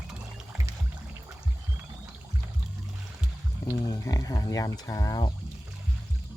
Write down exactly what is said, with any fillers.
นี่ให้อาหารยามเช้า